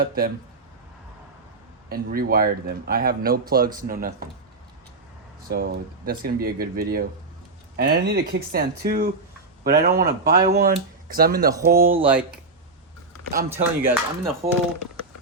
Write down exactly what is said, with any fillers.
cut them and rewired them. I have no plugs, no nothing. So that's gonna be a good video. And I need a kickstand too, but I don't want to buy one because I'm in the whole, like, I'm telling you guys, I'm in the whole